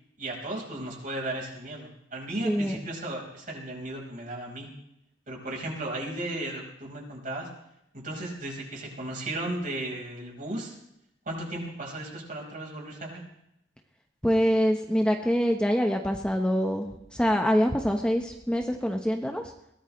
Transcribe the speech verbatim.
Y a todos pues nos puede dar ese miedo. A mí al sí. principio eso, ese era el miedo que me daba a mí. Pero por ejemplo, ahí de tú me contabas, entonces desde que se conocieron del bus, ¿cuánto tiempo pasó después para otra vez volverse a ver? Pues mira que ya ya había pasado, o sea, habíamos pasado seis meses conociéndonos,